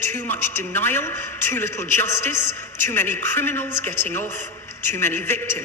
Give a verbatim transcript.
Too much denial, too little justice, too many criminals getting off, too many victims.